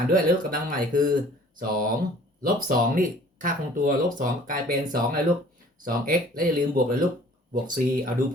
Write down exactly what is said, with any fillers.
ด้วยแล้วกำลังใหม่คือสองลบสองนี่ค่าคงตัวลบสองกลายเป็นสองอะไรลูก สอง เอ็กซ์ แล้วอย่าลืมบวกเลยลูกบวก c เอาดู